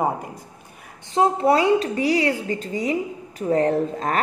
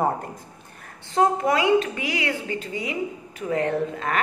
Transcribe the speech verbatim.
nothings. So point B is between twelve and